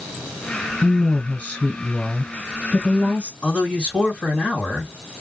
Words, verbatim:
I know how sweet you are, but the last... Although you swore for an hour...